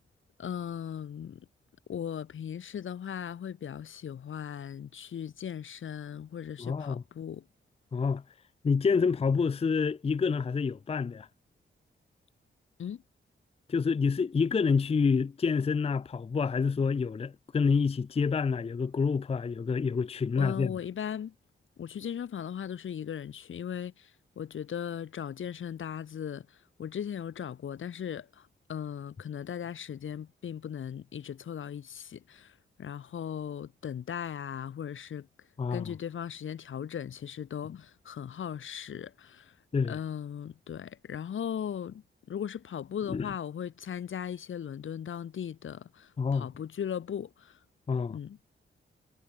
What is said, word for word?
嗯，我平时的话会比较喜欢去健身或者是跑哦步。哦，你健身跑步是一个人还是有伴的呀？嗯。就是你是一个人去健身呐、跑步啊，还是说有人跟人一起结伴呐、有个 group 啊，有个有个群呐、这嗯，样？我一般我去健身房的话都是一个人去，因为我觉得找健身搭子，我之前有找过，但是嗯，可能大家时间并不能一直凑到一起，然后等待啊，或者是根据啊，对方时间调整，其实都很耗时。对，嗯，对。然后如果是跑步的话，我会参加一些伦敦当地的跑哦步俱乐部。哦，嗯。